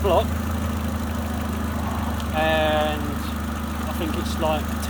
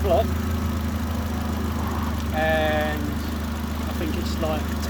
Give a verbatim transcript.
vlog, and I think it's like